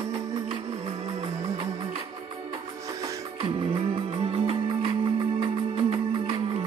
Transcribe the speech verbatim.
Mm-hmm.